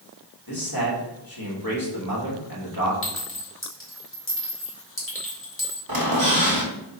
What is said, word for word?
This said, she embraced the mother and the daughter.